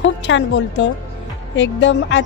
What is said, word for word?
खूप छान बोलतो एकदम.